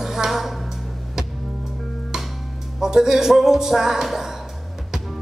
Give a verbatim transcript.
Off to this roadside